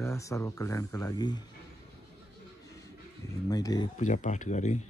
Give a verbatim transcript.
सर्व कल्याणका लागि मैले पूजा पाठ गरेँ।